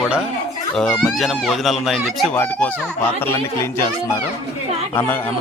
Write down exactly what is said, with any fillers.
కూడా మధ్యాహ్నం భోజనాలు ఉన్నాయని చెప్పి వాటి కోసం పాత్రలన్నీ క్లీన్ చేస్తున్నారు. అన్న